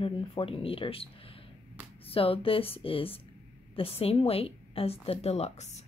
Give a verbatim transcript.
one hundred forty meters. So this is the same weight as the Deluxe.